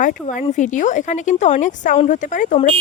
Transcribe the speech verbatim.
Part one video. এখানে কিন্তু অনেক সাউন্ড হতে পারে, তোমরা